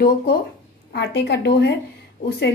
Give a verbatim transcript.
dough को, आटे का डो है उसे